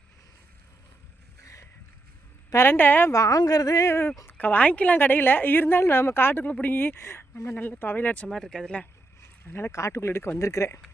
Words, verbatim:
பிரண்டை வாங்கிறது வாங்கிக்கலாம் கடையில், இருந்தாலும் நம்ம காட்டுக்குள்ளே பிடிங்கி நம்ம நல்ல துவையில் அடித்த மாதிரி இருக்காதுல்ல, அதனால் காட்டுக்குள்ளே எடுக்க வந்திருக்கிறேன்.